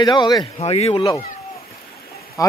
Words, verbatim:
जाओ आगे आगे बोल रहा हूँ।